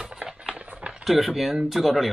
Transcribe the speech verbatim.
这个视频就到这里了。